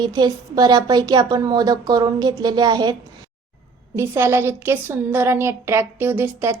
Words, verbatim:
इथे बऱ्यापैकी आपण मोदक करून घेतलेले आहेत. दिसायला जितके सुंदर आणि अट्रॅक्टिव्ह दिसतात